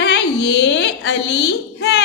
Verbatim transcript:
ये अली है।